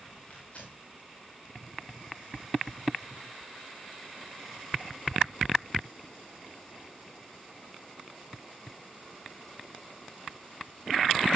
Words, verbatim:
(no speech)